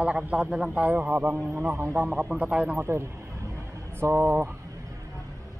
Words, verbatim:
Lakad-lakad na lang tayo habang ano, hanggang makapunta tayo ng hotel. So